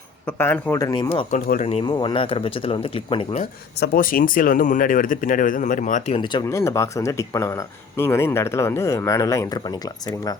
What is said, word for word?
இப்போ pan holder நேமும் account holder நேமும் ஒன்றா இருக்கிற பட்சத்தில் வந்து கிளிக் பண்ணிக்கங்க. சப்போஸ் இன்சியல் வந்து முன்னாடி வருது பின்னாடி வருது அந்த மாதிரி மாற்றி வந்துச்சு அப்படின்னா இந்த பாக்ஸ் வந்து டிக் பண்ண வேணாம். நீங்கள் வந்து இந்த இடத்துல வந்து மேனுவலாக என்ட்ரு பண்ணிக்கலாம். சரிங்களா?